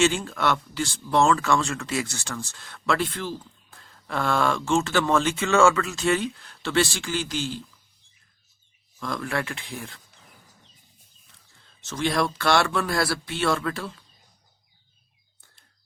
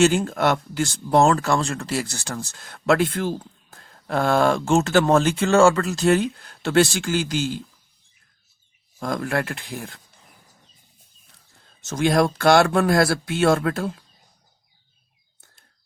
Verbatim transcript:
engineering, uh, this bond comes into the existence. But if you uh, go to the molecular orbital theory, so basically the uh, we'll write it here. So we have carbon has a p orbital,